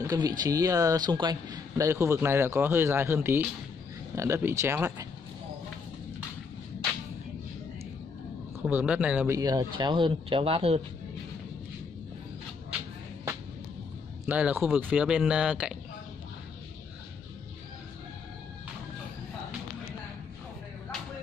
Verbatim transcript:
cái vị trí uh, xung quanh. Đây khu vực này là có hơi dài hơn tí, đất bị chéo lại. Khu vực đất này là bị uh, chéo hơn, chéo vát hơn. Đây là khu vực phía bên uh, cạnh.